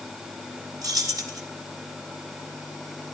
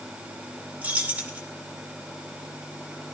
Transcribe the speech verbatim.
(no speech)